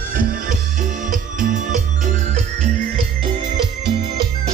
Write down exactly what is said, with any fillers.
(no speech)